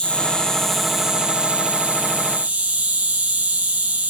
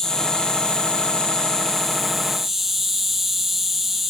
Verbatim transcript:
(no speech)